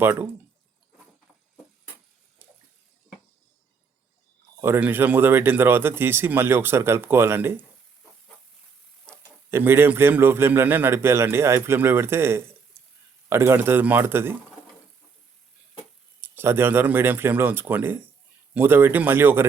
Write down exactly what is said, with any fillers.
పాటు ఒక రెండు నిమిషాలు మూత పెట్టిన తర్వాత తీసి మళ్ళీ ఒకసారి కలుపుకోవాలండి. మీడియం ఫ్లేమ్ లో ఫ్లేమ్లోనే నడిపేయాలండి. హై ఫ్లేమ్లో పెడితే అడుగంటుతుంది, మాడుతుంది. సాధ్యమైనంత వరకు మీడియం ఫ్లేమ్లో ఉంచుకోండి. మూత పెట్టి మళ్ళీ ఒక